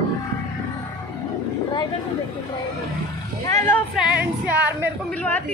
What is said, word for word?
hello friends, यार मेरे को मिलवा